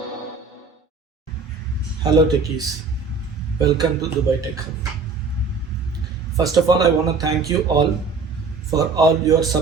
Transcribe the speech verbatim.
Hello techies, welcome to Dubai Tech Hub. First of all, I want to thank you all for all your support.